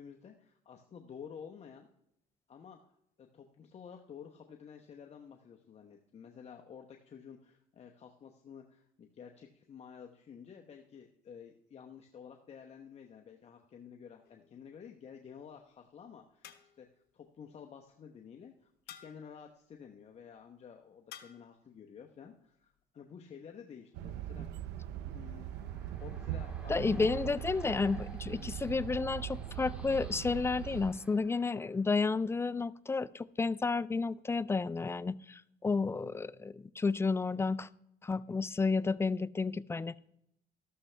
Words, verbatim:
aslında doğru olmayan ama e, toplumsal olarak doğru kabul edilen şeylerden bahsediyorsun zannettim. Mesela oradaki çocuğun e, kalkmasını hani gerçek manada düşününce belki e, yanlış da olarak değerlendirmeyiz. Yani belki hak kendine göre, yani kendine göre değil genel, genel olarak haklı ama işte toplumsal baskı nedeniyle çocuk kendini rahat hissedemiyor veya amca orada kendini haklı görüyor falan. Hani bu şeyler de değişti. Mesela hmm, o mesela Da, e, benim dediğim de yani bu- ikisi birbirinden çok farklı şeyler değil aslında. Gene dayandığı nokta çok benzer bir noktaya dayanıyor. Yani o e, çocuğun oradan kalkması ya da benim dediğim gibi hani